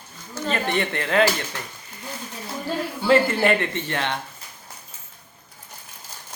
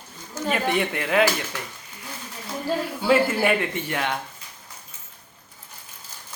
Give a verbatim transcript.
Yete yete re yete. May tinahit iti ya.